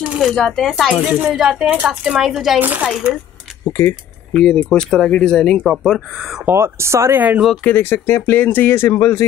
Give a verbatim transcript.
मिल जाते हैं, साइजेस मिल जाते हैं, कस्टमाइज हो जाएंगे साइजेस। Okay okay. ये देखो इस तरह की डिजाइनिंग प्रॉपर और सारे हैंडवर्क के देख सकते हैं, प्लेन चाहिए, सिंपल चाहिए,